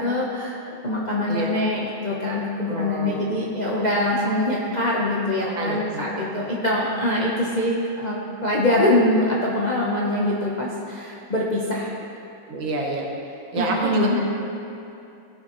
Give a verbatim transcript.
Ke pemakaman nenek gitu kan, ke kuburan nenek. Oh. Jadi ya udah langsung nyekar gitu ya kan Iya. saat itu. Itu heeh, itu sih, eee, pelajaran atau pengalamannya gitu pas berpisah. Iya iya. Ya aku juga Mhm.